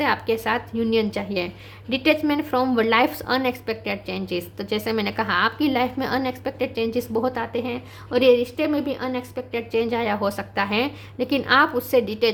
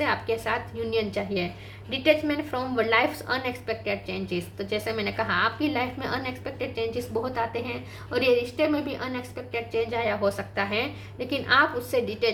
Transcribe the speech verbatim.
आपके साथ यूनियन चाहिए। Detachment from lives unexpected changes, तो जैसे मैंने कहा आपकी लाइफ में अनएक्सपेक्टेड चेंजेस बहुत आते हैं और ये रिश्ते में भी अनएक्सपेक्टेड चेंज आया हो सकता है, लेकिन आप उससे डिटैच